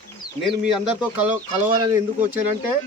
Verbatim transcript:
నేను మీ అందరితో కల కలవాలని ఎందుకు వచ్చానంటే